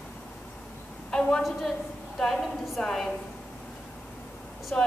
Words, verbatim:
I wanted a diamond design. So I